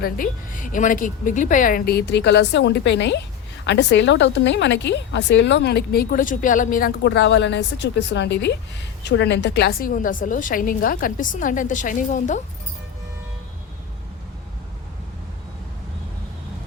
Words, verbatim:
అండి మనకి మిగిలిపోయాయండి, త్రీ కలర్సే ఉండిపోయినాయి, అంటే సేల్ అవుట్ అవుతున్నాయి మనకి. ఆ సేల్లో మనకి మీకు కూడా చూపించాలా, మీ దాకా కూడా రావాలనేసి చూపిస్తున్నాండి. ఇది చూడండి ఎంత క్లాసీగా ఉందో, అసలు షైనింగ్గా కనిపిస్తుంది అంటే ఎంత షైనింగ్గా ఉందో.